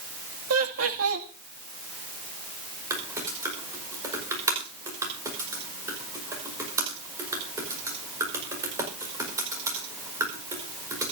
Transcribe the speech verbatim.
(no speech)